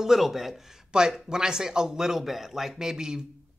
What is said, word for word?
little bit, but when I say a little bit, like maybe